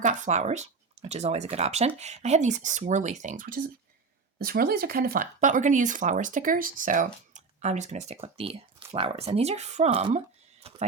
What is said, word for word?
got flowers, which is always a good option. I have these swirly things, which is, the swirlies are kind of fun, but we're going to use flower stickers. So I'm just going to stick with the flowers. And these are from